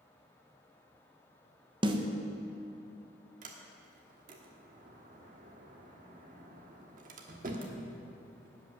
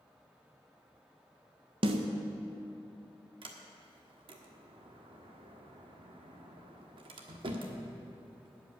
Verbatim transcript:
(no speech)